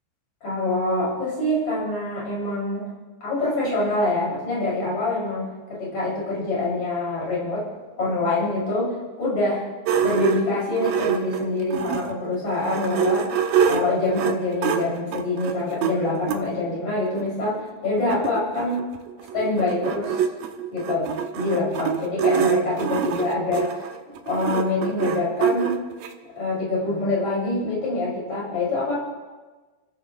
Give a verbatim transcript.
Kalau aku sih karena emang aku profesional ya, maksudnya dari awal emang ketika itu kerjaannya remote, online gitu, udah berdedikasi nih ke diri sendiri sama ke perusahaan bahwa kalau jam kerjanya jam segini sampai jam delapan sampai jam lima gitu misal, ya udah aku akan standby terus gitu di laptop. Jadi kayak mereka tiba-tiba ada uh, meeting dadakan uh, tiga puluh menit lagi meeting ya kita, nah itu apa